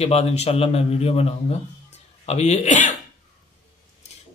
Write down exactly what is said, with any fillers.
के बाद इंशाल्लाह मैं वीडियो बनाऊंगा। अब ये